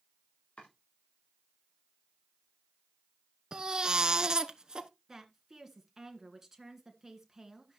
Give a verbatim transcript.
That fiercest anger which turns the face pale,